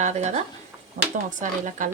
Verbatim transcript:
రాదు కదా. మొత్తం ఒకసారి ఇలా కల్